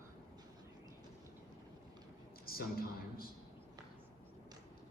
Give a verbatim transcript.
Sometimes